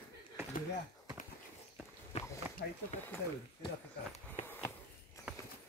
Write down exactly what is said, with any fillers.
그래. 사이트 같은 데를 내가 쓸까?